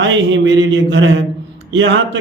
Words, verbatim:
आए हैं, मेरे लिए घर है। यहाँ तक